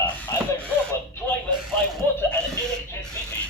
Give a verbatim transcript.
I'm a robot driven by water and electricity.